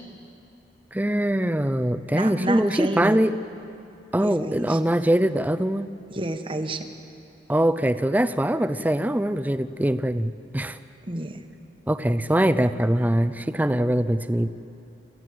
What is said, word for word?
Girl, dang, she Not moved. She Jada. finally. It's Oh, and- oh, Aisha. not Jada, the other one. Yes, Aisha. Okay, so that's why I was about to say I don't remember Jada getting pregnant. Yeah. Okay, so I ain't that far behind. She kind of irrelevant to me.